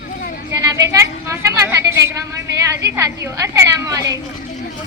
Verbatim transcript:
जनाब समाज साडे देख रहा और मेरे अजीज साथियों अस्सलाम वालेकुम।